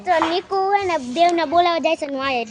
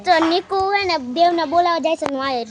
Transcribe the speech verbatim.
તો નિકુ હે ને દેવને બોલાવવા જાય છે, હું આયે